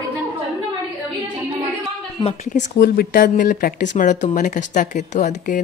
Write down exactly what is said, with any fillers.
ಮಕ್ಕಳಿಗೆ school ಬಿಟ್ಟಾದ್ಮೇಲೆ practice ಮಾಡೋದು ತುಂಬಾನೇ ಕಷ್ಟ ಆಗ್ತಿತ್ತು. ಅದಕ್ಕೆ